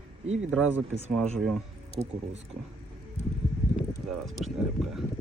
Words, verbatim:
І відразу підсмажую кукурузку. Зараз почне рибка